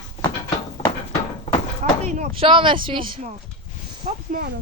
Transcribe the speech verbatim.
Hadi nog. Zo met Suisse. Wat is man?